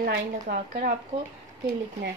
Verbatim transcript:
Line लगाकर आपको फिर लिखना है।